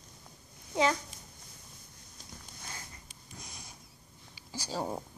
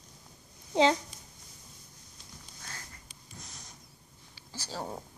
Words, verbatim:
Yeah. So